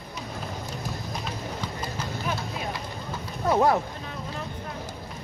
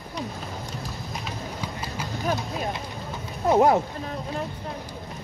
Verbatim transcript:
Oh wow!